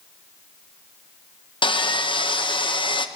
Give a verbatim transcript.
(no speech)